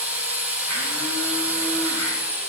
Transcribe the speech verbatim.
(no speech)